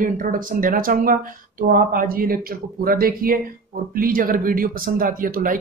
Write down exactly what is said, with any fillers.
Introduction देना चाहूँगा। तो आप आज ये लेक्चर को पूरा देखिए और प्लीज़ अगर वीडियो पसंद आती है तो लाइक